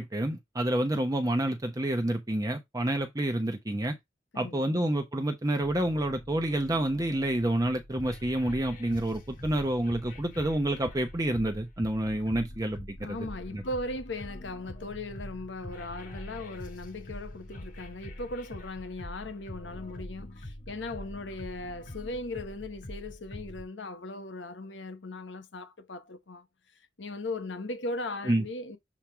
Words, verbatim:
போயிட்டு, அதுல வந்து ரொம்ப மன அழுத்தத்திலயும் இருந்திருப்பீங்க. பண இழப்பிலயும் இருந்திருக்கீங்க. அப்போ கண்டிப்பா. வந்து உங்க குடும்பத்தினர விட உங்களோட தோழிகள் தான் வந்து, "இல்ல இத உன்னால திரும்ப செய்ய முடியும்." அப்படிங்கிற ஒரு புத்துணர்வ உங்களுக்கு குடுத்தது, உங்களுக்கு அப்ப எப்படி இருந்தது? அந்த உண உணர்ச்சிகள் அப்படிங்கிறது? ஆமா. இப்ப வரையும் இப்ப எனக்கு அவங்க தோழிகள் தான் ரொம்ப ஒரு ஆறுதலா, ஒரு நம்பிக்கையோட குடுத்துட்டு இருக்காங்க. இப்ப கூட சொல்றாங்க, "நீ ஆரம்பி உன்னால முடியும். ஏன்னா உன்னுடைய சுவைங்கிறது வந்து நீ செய்ற சுவைங்கிறது வந்து அவ்வளோ ஒரு அருமையா இருக்கும். நாங்கலாம் சாப்பிட்டு பார்த்துருக்கோம். நீ வந்து ஒரு நம்பிக்கையோட ம். ஆரம்பி.